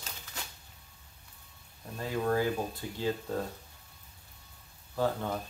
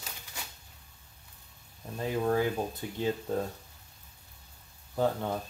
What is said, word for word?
and they were able to get the button off.